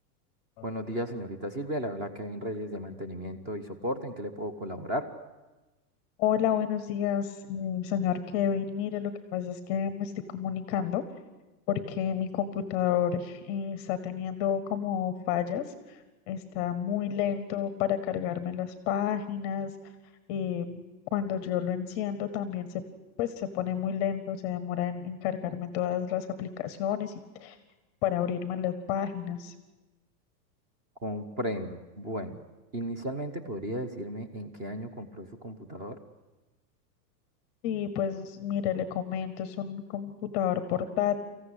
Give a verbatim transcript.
Buenos días, señorita Silvia. Le habla Kevin Reyes de Mantenimiento y Soporte. ¿En qué le puedo colaborar? Hola, buenos días, eh, señor Kevin. Mire, lo que pasa es que me estoy comunicando porque mi computador eh, está teniendo como fallas, está muy lento para cargarme las páginas. eh, Cuando yo lo enciendo también se, pues, se pone muy lento, se demora en, en cargarme todas las aplicaciones y para abrirme las páginas. Comprendo. Bueno, inicialmente podría decirme en qué año compró su computador. Y pues mire, le comento, es un computador portátil.